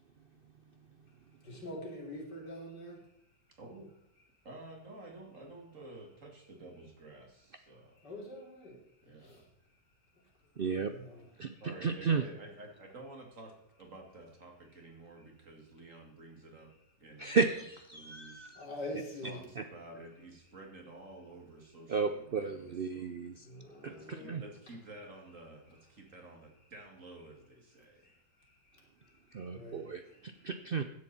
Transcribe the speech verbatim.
Do you smoke any reefer down there? Oh, uh, no, I don't. I don't uh, touch the devil's grass. Uh, oh, is that right? Yeah. Yep. All right, I, I, I don't want to talk about that topic anymore because Leon brings it up in I see. Talks about it. He's spreading it all over social media. Oh, please. So let's, keep, let's keep that on the let's keep that on the down low, as they say. Oh boy.